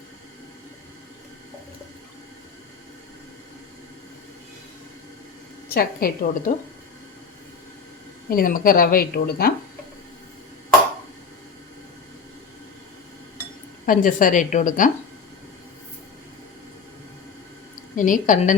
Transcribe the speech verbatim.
ചക്ക ഇട്ട് കൊടുത്തു. ഇനി നമുക്ക് റവ ഇട്ട് കൊടുക്കാം. പഞ്ചസാര ഇട്ട് കൊടുക്കാം. ഇനി കണ്ടൻസ്